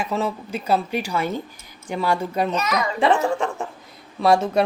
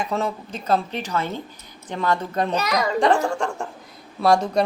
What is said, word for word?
এখনও অবধি কমপ্লিট হয়নি যে মা দুর্গার মুখটা দাঁড়া দাঁড়া দাঁড়া দাঁড়া মা দুর্গার